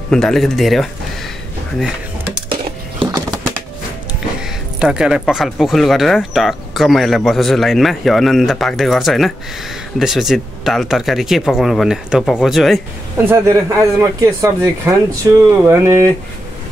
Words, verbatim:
भन्दा अलिकति धेरै हो अनि टक्कै पखाल पुखुल गरेर टक्क म यसलाई बसाउँछु लाइनमा यो अनन्त पाक्दै गर्छ हैन त्यसपछि दाल तरकारी के पकाउनु भन्ने त्यो पकाउँछु है अनि साथीहरु आज म के सब्जी खान्छु भने